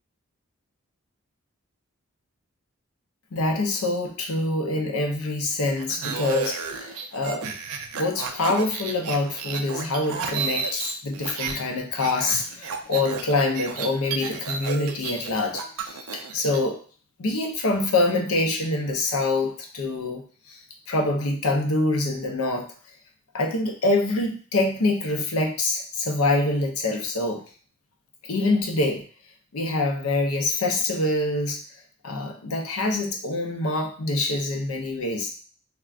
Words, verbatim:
That is so true in every sense because uh, what's powerful about food is how it connects the different kind of castes or the climate or maybe the community at large. So, be it from fermentation in the south to probably tandoors in the north, I think every technique reflects survival itself. So, even today, we have various festivals uh, that has its own marked dishes in many ways.